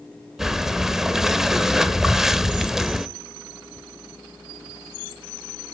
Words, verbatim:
(no speech)